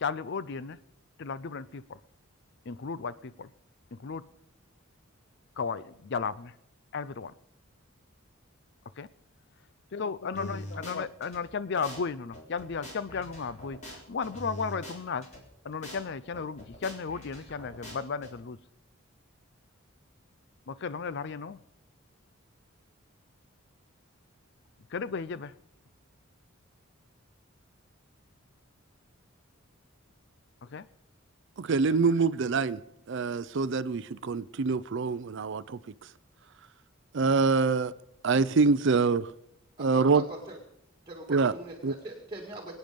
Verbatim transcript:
Charlie audience tell different people, include white people, include Kawai, Jalam, everyone. Okay? So, I don't know, I don't know, I don't know, can be a boy, no, can be a champion boy. One pro, one right from us. I don't know, can I, can I, can I, audience, can I, but one is a lose. Mà cái nó là gì nó? Cái đó gì chứ vậy? Okay. Okay, let me move the line uh, so that we should continue flowing on our topics. Uh, I think the uh, road. Yeah.